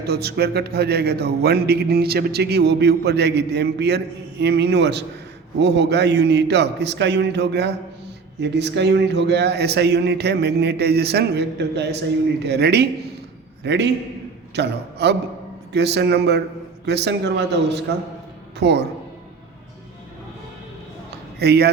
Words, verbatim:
तो square cut खा जाएगा, तो वन डिग्री नीचे बचेगी, वो भी ऊपर जाएगी, तो एम्पियर एम इनवर्स वो होगा यूनिट। किसका यूनिट हो गया, ये किसका यूनिट हो गया, ऐसा यूनिट है मैग्नेटाइजेशन वेक्टर का, ऐसा यूनिट है। रेडी रेडी चलो अब क्वेश्चन नंबर क्वेश्चन करवाता हूँ उसका फोर, याद